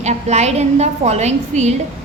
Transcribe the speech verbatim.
applied in the following field